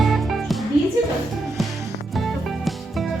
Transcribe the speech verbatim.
দিয়েছি তো